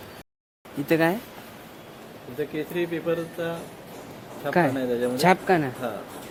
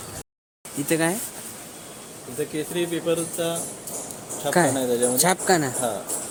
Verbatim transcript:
इथं काय इथं केसरी पेपरचा छापखाना आहे त्याच्यामध्ये. छापखाना